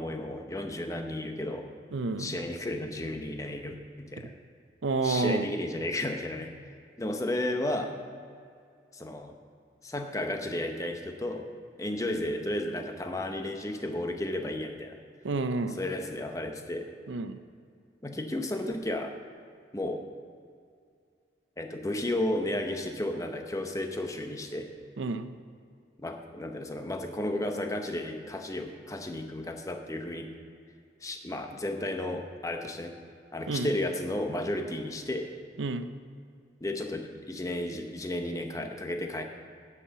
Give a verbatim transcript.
もよんじゅうなんにんいるけど、うん、試合に来るのじゅうにん以内いるみたいな。試合できねえじゃねえかみたいなね。でもそれは、その、サッカーガチでやりたい人と、エンジョイ勢でとりあえずなんかたまに練習来てボール蹴れればいいやみたいな。うんうん、そういうやつで分かれてて、うんまあ、結局その時はもう、えっと、部費を値上げして強なんだ強制徴収にして、うんまあ、なんだろうそのまずこの部活はガチで勝ちを勝ちに行く部活だっていうふうに、まあ、全体のあれとしてねあの来てるやつのマジョリティにして、うん、でちょっといちねんにねんかけて帰